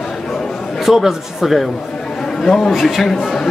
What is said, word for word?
Co obrazy przedstawiają? No, życie